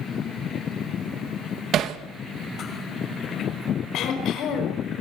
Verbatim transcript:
(no speech)